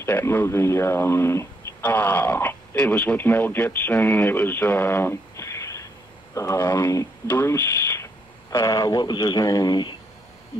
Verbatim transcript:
that movie. Um, uh, it was with Mel Gibson. It was uh, um, Bruce. Uh, what was his name?